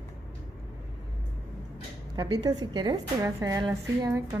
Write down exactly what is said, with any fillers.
Papito, si quieres te vas a ir a la silla, ve con